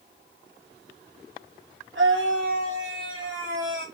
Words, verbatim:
(no speech)